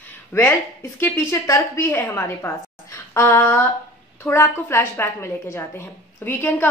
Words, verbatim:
Well well, इसके पीछे तर्क भी है हमारे पास। आ, थोड़ा आपको फ्लैशबैक में लेके जाते हैं। वीकेंड का